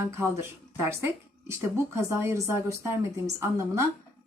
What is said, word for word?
kaldır dersek işte bu kazaya rıza göstermediğimiz anlamına